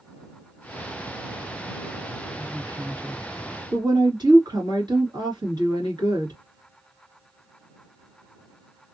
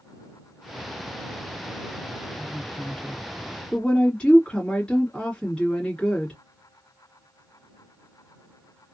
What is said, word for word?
But when I do come, I don't often do any good.